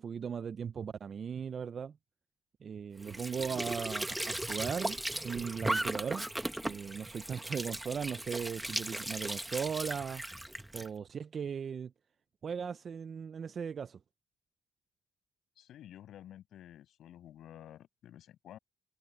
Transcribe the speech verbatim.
poquito más de tiempo para mí, la verdad. Eh, me pongo a, a jugar en la computadora. Eh, no soy tanto de consola, no sé si tú eres más de consola o si es que juegas en, en ese caso. Sí, yo realmente suelo jugar de vez en cuando.